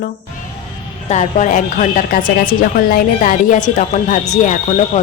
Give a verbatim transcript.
তারপর এক ঘন্টার কাছাকাছি যখন লাইনে দাঁড়িয়ে আছি তখন ভাবছি এখনও